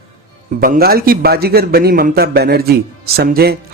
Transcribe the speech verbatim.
बंगाल की बाजीगर बनी ममता बनर्जी, समझें